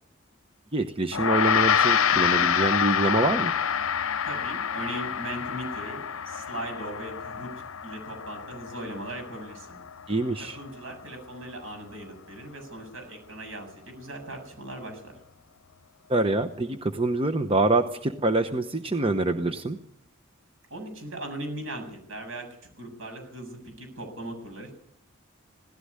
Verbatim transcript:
İyi etkileşimli oynamalar için kullanabileceğin bir uygulama var mı? Tabii, örneğin Mentimeter, Slido ve Kahoot ile toplantıda hızlı oylamalar yapabilirsin. İyiymiş. Katılımcılar telefonlarıyla anında yanıt verir ve sonuçlar ekrana yansıyınca güzel tartışmalar başlar. Süper ya. Peki katılımcıların daha rahat fikir paylaşması için ne önerebilirsin? Onun için de anonim mini anketler veya küçük gruplarla hızlı fikir toplama turları